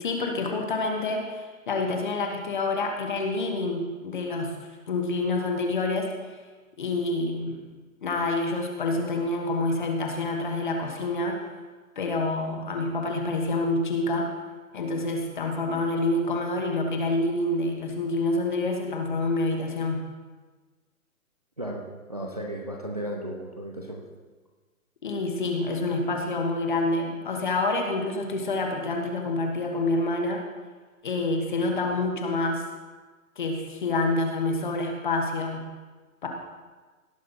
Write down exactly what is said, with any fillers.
Sí, porque justamente la habitación en la que estoy ahora era el living de los inquilinos anteriores y nada, y ellos por eso tenían como esa habitación atrás de la cocina, pero a mis papás les parecía muy chica, entonces transformaron el living comedor y lo que era el living de los inquilinos anteriores se transformó en mi habitación. Claro, ah, o sea que es bastante grande tu, tu habitación. Y sí, es un espacio muy grande. O sea, ahora que incluso estoy sola, porque antes lo compartía con mi hermana, eh, se nota mucho más que es gigante, o sea, me sobra espacio. Pa-